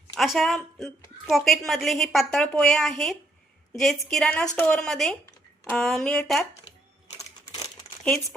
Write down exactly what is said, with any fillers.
अशा पॉकेटमधले हे पातळ पोहे आहेत, जेच किराणा स्टोअरमध्ये मिळतात. हेच